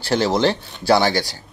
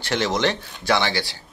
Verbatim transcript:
ছেলে বলে জানা গেছে।